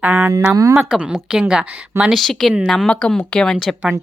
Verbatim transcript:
నమ్మకం ముఖ్యంగా మనిషికి నమ్మకం ముఖ్యం అని చెప్పంటారు.